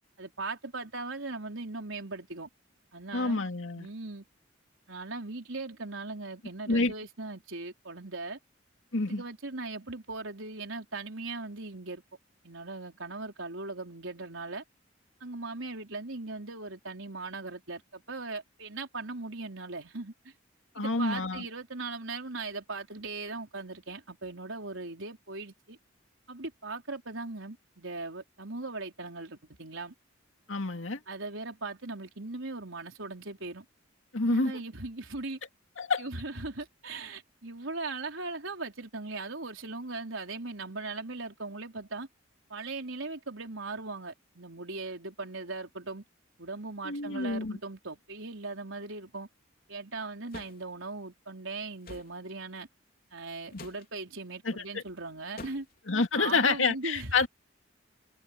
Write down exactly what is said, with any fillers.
அத பார்த்து பார்த்தாவது நம்ம வந்து இன்னும் மேம்படுத்திக்குவோம். அதனால ஆமாங்க. ம். நான்லாம் வீட்லயே இருக்கனாலங்க. என்ன ரெண்டு வயசு தான் ஆச்சு குழந்த. இதுக்கு வச்சு நான் எப்படி போறது? ஏன்னா தனிமையா வந்து இங்க இருக்கோம். என்னோட கணவருக்கு அலுவலகம் இங்கன்றனால, அங்க மாமியார் வீட்லேருந்து இங்க வந்து ஒரு தனி மாநகரத்துல இருக்கப்ப, என்ன பண்ண முடியும் என்னால? இத ஆமா. பார்த்து இருபத்தி நாலு மணி நேரமும் நான் இத பார்த்துக்கிட்டே தான் உட்காந்துருக்கேன். அப்ப என்னோட ஒரு இதே போயிடுச்சு. அப்படி பார்க்குறப்ப தாங்க, இந்த வ சமூக வலைத்தளங்கள் இருக்கு பார்த்தீங்களா? ஆமாங்க. அத வேற பார்த்து நம்மளுக்கு இன்னுமே ஒரு மனசு உடைஞ்சே போயிரும். என்னடா இவ் இப்படி இவ் இவ்வளோ அழகா அழகா வச்சிருக்காங்களே! அதுவும் ஒரு சிலவங்க இந்த அதேமாரி நம்ம நிலைமையில இருக்கவங்களே பார்த்தா, பழைய நிலைமைக்கு அப்படியே மாறுவாங்க. இந்த முடிய இது பண்ணதா இருக்கட்டும், உடம்பு மாற்றங்களா ம். இருக்கட்டும், தொப்பையே இல்லாத மாதிரி இருக்கும். கேட்டா வந்து நான் இந்த உணவு உட்கொண்டேன், இந்த மாதிரியான அ உடற்பயிற்சியை மேற்கொண்டேன்னு சொல்றாங்க. நான்லாம் வந்து